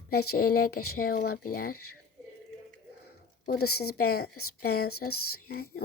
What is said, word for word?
Belki elə qəşəng ola bilər. O da siz bəyənsəz. Yəni